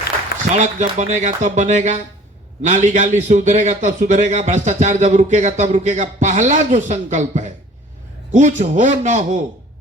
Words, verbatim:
सड़क जब बनेगा तब बनेगा, नाली गाली सुधरेगा तब सुधरेगा, भ्रष्टाचार जब रुकेगा तब रुकेगा। पहला जो संकल्प है, कुछ हो न हो